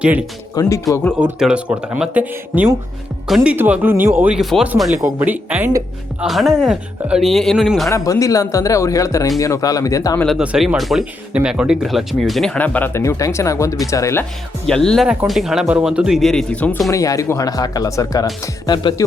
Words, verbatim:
ಕೇಳಿ, ಖಂಡಿತವಾಗ್ಲೂ ಅವ್ರು ತಿಳಿಸ್ಕೊಡ್ತಾರೆ. ಮತ್ತು ನೀವು ಖಂಡಿತವಾಗ್ಲೂ ನೀವು ಅವರಿಗೆ ಫೋರ್ಸ್ ಮಾಡ್ಲಿಕ್ಕೆ ಹೋಗ್ಬೇಡಿ. ಆ್ಯಂಡ್ ಹಣ ಏನು ನಿಮ್ಗೆ ಹಣ ಬಂದಿಲ್ಲ ಅಂತಂದರೆ ಅವ್ರು ಹೇಳ್ತಾರೆ ನಿಮ್ಗೆ ಏನೋ ಪ್ರಾಬ್ಲಮ್ ಇದೆ ಅಂತ, ಆಮೇಲೆ ಅದನ್ನ ಸರಿ ಮಾಡ್ಕೊಳ್ಳಿ, ನಿಮ್ಮ ಅಕೌಂಟಿಗೆ ಗೃಹಲಕ್ಷ್ಮಿ ಯೋಜನೆ ಹಣ ಬರುತ್ತೆ. ನೀವು ಟೆನ್ಷನ್ ಆಗುವಂಥ ವಿಚಾರ ಇಲ್ಲ. ಎಲ್ಲರ ಅಕೌಂಟಿಗೆ ಹಣ ಬರುವಂಥದ್ದು ಇದೇ ರೀತಿ, ಸುಮ್ಮ ಸುಮ್ಮನೆ ಯಾರಿಗೂ ಹಣ ಹಾಕಲ್ಲ ಸರ್ಕಾರ. ನಾನು ಪ್ರತಿಯೊಬ್ಬ